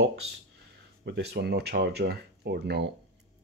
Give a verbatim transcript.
box with this one, no charger or no